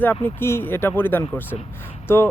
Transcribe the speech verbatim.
যে আপনি কি এটা পরিধান করছেন। তো